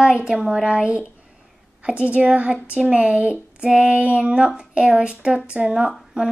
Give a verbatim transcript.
描いてもらい、はちじゅうはちめい全員の絵を一つのもの